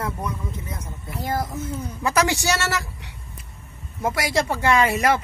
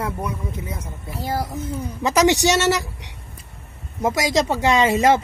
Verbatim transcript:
Buwan kami sila, sarap yan. Ayaw. Matamis yan, anak. Mapait yan pagka hilaw.